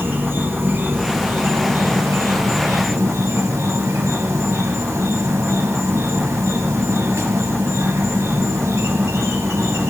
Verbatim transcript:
(no speech)